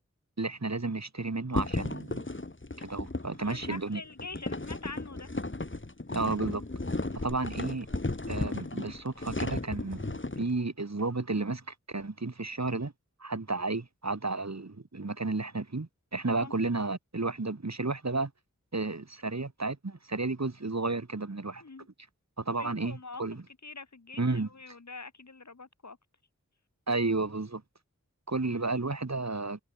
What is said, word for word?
اللي احنا لازم نشتري منه عشان كده اهو تمشي نفس الدنيا. الجيش انا سمعت عنه ده. اه بالظبط. فطبعا ايه آه بالصدفة كده كان في الضابط اللي ماسك الكانتين في الشهر ده حد عاي عدى على ال- المكان اللي احنا فيه. احنا بقى اه كلنا الوحدة، مش الوحدة بقى، آه، السرية بتاعتنا. السرية دي جزء صغير كده من الوحدة. مم. فطبعا بينكوا ايه مواقف كل كتيرة في الجيش مم. و- وده اكيد اللي ربطكوا اكتر. ايوه بالظبط. كل بقى الوحدة